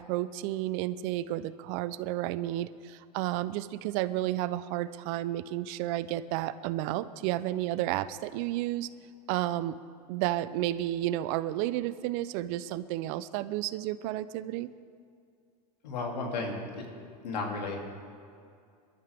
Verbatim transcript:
protein intake or the carbs, whatever I need, um, just because I really have a hard time making sure I get that amount. Do you have any other apps that you use um, that maybe, you know, are related to fitness or just something else that boosts your productivity? Well, one thing, it not related.